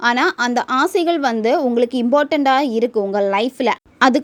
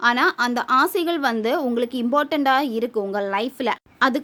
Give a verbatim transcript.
ஆனால் அந்த ஆசைகள் வந்து உங்களுக்கு இம்பார்ட்டண்ட்டாக இருக்குது உங்கள் லைஃப்பில். அது